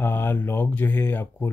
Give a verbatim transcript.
log जो है आपको